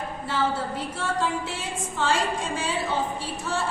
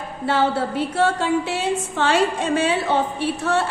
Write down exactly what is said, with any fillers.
Now the beaker contains five milliliters of ether